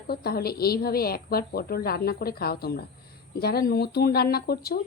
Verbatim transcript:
তাহলে এইভাবে একবার পটল রান্না করে খাও তোমরা। যারা নতুন রান্না করছো